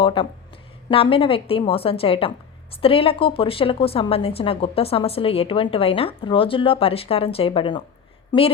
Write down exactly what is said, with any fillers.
పోవటం, నమ్మిన వ్యక్తి మోసం చేయటం. స్త్రీలకు పురుషులకు సంబంధించిన గుప్త సమస్యలు ఎటువంటివైనా రోజుల్లో పరిష్కారం చేయబడును. మీరు